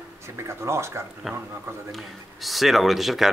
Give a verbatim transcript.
Si è beccato l'Oscar, non una cosa da niente. Se la volete cercare